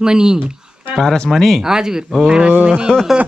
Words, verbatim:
money पारस money हजुर पारस money